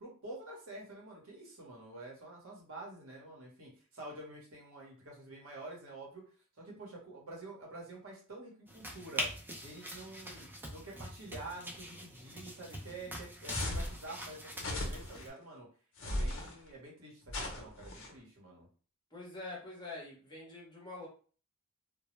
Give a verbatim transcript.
pro povo dá certo, né, mano? Que isso, mano? É, são, são as bases, né, mano? Enfim, saúde obviamente tem uma implicações bem maiores, é óbvio. Só que, poxa, o Brasil, o Brasil é um país tão rico em cultura. E a gente não, não quer partilhar, não quer dividir, sabe? Quer, quer, quer privatizar, fazer, tá ligado, mano? É bem, é bem triste essa questão, cara. É bem triste, mano. Pois é, pois é. E vem de, de uma